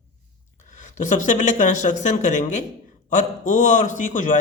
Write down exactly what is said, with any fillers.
तो सबसे पहले कंस्ट्रक्शन करेंगे और ओ और सी को ज्वाइन